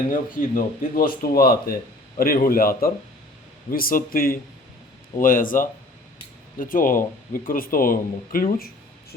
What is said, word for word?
Необхідно підлаштувати регулятор висоти леза. Для цього використовуємо ключ.